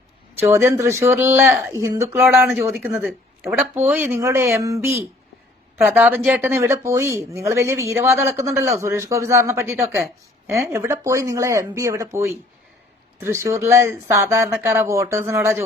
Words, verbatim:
ചോദ്യം തൃശ്ശൂരിലെ ഹിന്ദുക്കളോടാണ് ചോദിക്കുന്നത്. എവിടെ പോയി നിങ്ങളുടെ എം പി പ്രതാപൻ ചേട്ടൻ? എവിടെ പോയി? നിങ്ങൾ വലിയ വീരവാദം ഇളക്കുന്നുണ്ടല്ലോ സുരേഷ് ഗോപി സാറിനെ പറ്റിയിട്ടൊക്കെ. ഏഹ് എവിടെ പോയി നിങ്ങളെ എം പി? എവിടെ പോയി? തൃശ്ശൂരിലെ സാധാരണക്കാരെ വോട്ടേഴ്സിനോടാ